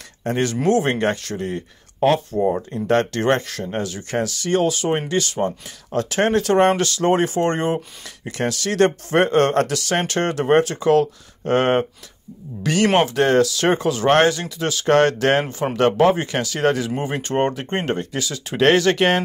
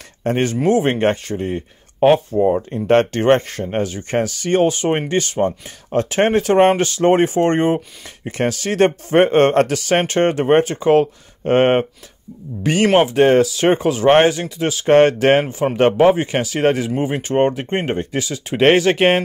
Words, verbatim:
and is moving actually upward in that direction, as you can see also in this one. I'll turn it around slowly for you. You can see the uh, at the center, the vertical uh, beam of the circles rising to the sky. Then from the above, you can see that is moving toward the Grindavik. This is today's again.